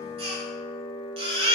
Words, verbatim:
(no speech)